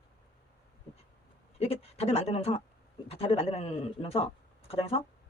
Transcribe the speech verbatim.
이렇게 답을 만드는 상황, 답을 만들면서 가정에서